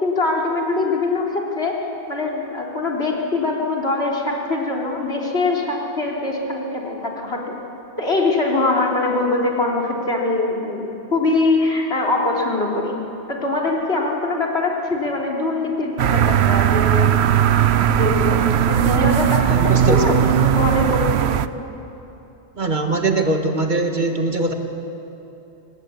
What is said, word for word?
কিন্তু আলটিমেটলি বিভিন্ন ক্ষেত্রে মানে কোনো ব্যক্তি বা কোনো দলের স্বার্থের জন্য দেশের স্বার্থের বেশ খানিকটা দেখা ঘটে। তো এই বিষয়গুলো আমার মানে বলবো যে কর্মক্ষেত্রে আমি খুবই অপছন্দ করি। তো তোমাদের কি এমন কোনো ব্যাপার আছে যে মানে দুর্নীতির না না আমাদের দেখো তোমাদের যে তুমি যে কথা